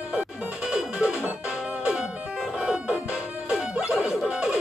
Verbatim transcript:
(no speech)